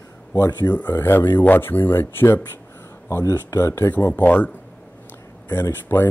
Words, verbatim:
watch you, uh, having you watch me make chips, I'll just uh, take them apart and explain